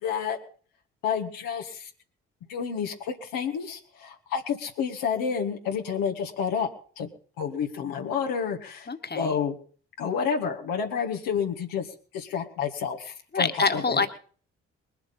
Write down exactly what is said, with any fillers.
that by just doing these quick things, I could squeeze that in every time I just got up to go refill my water, Okay. go go whatever, whatever I was doing to just distract myself for a Right. That couple of whole minutes.